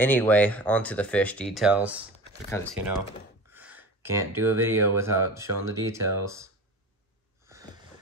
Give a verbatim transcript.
Anyway, on to the fish details, because, you know, can't do a video without showing the details.